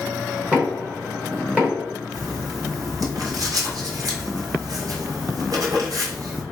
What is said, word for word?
(no speech)